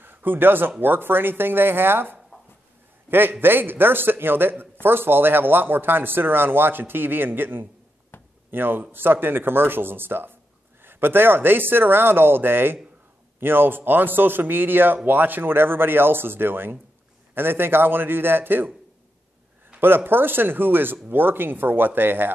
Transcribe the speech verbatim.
who doesn't work for anything they have, okay, they, they're, you know, they, first of all, they have a lot more time to sit around watching T V and getting, you know, sucked into commercials and stuff. But they are, they sit around all day, you know, on social media, watching what everybody else is doing, and they think, I want to do that too. But a person who is working for what they have,